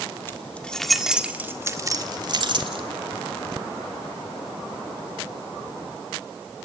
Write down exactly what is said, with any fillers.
(no speech)